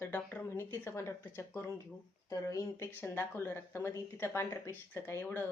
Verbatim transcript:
तर डॉक्टर म्हणे तिचं पण रक्तचेक करून घेऊ. तर इन्फेक्शन दाखवलं रक्तामध्ये, तिचं पांढऱ्या पेशीचं काय एवढं